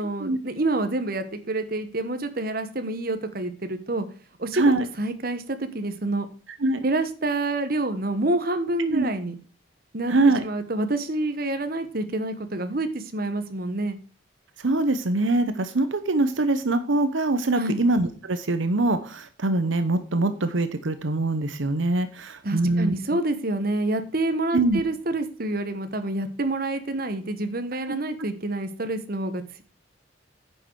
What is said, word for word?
の、うん。で、今は全部やってくれていて、もうちょっと減らしてもいいよとか言ってると、お仕事はい。再開した時にそのはい。減らした量のもう半分ぐええ。らいになってはい。しまうと、私がやらないといけないことが増えてしまいますもんね。そうですね。だからその時のストレスの方が、おそらくはい。今のストレスよりも、多分ね、もっともっと増えてくると思うんですよね。う確かにそん。うですよね。やってもらっているうん。ストレスというよりも、多分やってもらえてない、で、自分がやらないといけないストレスの方がつ